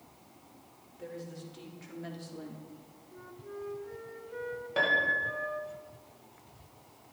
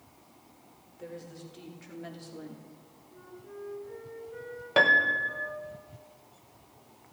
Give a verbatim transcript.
there is this deep, tremendous link.